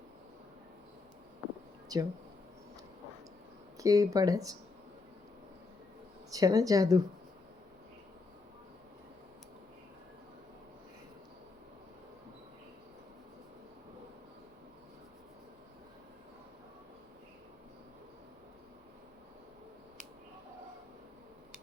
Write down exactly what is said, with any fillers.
જો કેવી પડે છે ને જાદુ.